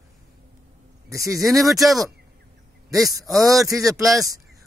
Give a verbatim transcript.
This is inevitable. This earth is a place